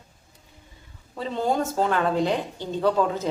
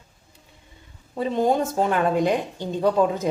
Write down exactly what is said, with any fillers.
ഒരു മൂന്ന് സ്പൂൺ അളവിൽ ഇൻഡിഗോ പൗഡർ ചേർത്ത്